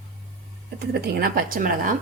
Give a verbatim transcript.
அடுத்தது பார்த்திங்கன்னா பச்சை மிளகாய்,